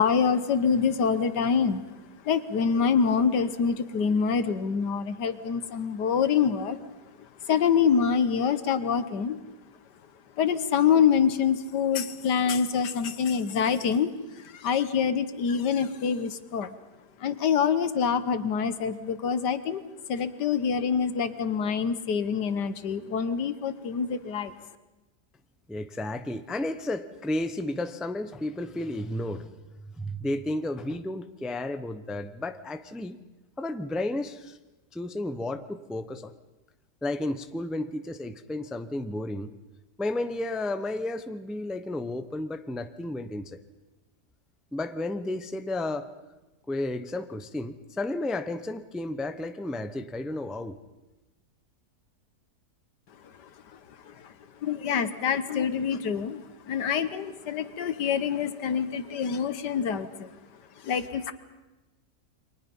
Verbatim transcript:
I also do this all the time. Like when my mom tells me to clean my room or help in some boring work, suddenly my ears start working. But if someone mentions food, plants, or something exciting, I hear it even if they whisper. And I always laugh at myself because I think selective hearing is like the mind saving energy only for things it likes. Exactly. And it's uh, crazy because sometimes people feel ignored. They think uh, we don't care about that. But actually, our brain is choosing what to focus on. Like in school, when teachers explain something boring, my mind, yeah, my ears would be like you know open, but nothing went inside. But when they said a que- exam question, suddenly my attention came back like in magic. I don't know how. Yes, that's totally true. And I think selective hearing is connected to emotions also. Like if